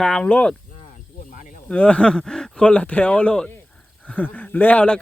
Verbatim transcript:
ขามโลดเออคนละแถวโลดแล้วแล้ว